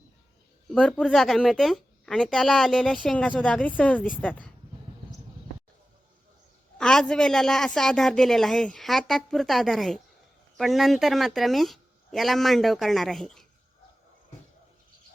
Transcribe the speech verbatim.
भरपूर जागा मिळते आणि त्याला आलेल्या शेंगासुद्धा अगदी सहज दिसतात. आज वेलाला असा आधार दिलेला आहे, हा तात्पुरता आधार आहे, पण नंतर मात्र मी याला मांडव करणार आहे.